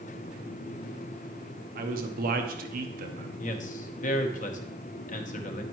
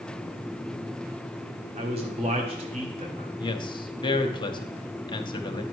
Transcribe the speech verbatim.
I was obliged to eat them. Yes, very pleasant, answered Ali.